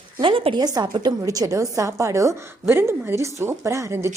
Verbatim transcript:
நல்லபடியாக சாப்பிட்டு முடிச்சதும் சாப்பாடு விருந்து மாதிரி சூப்பராக இருந்துச்சு.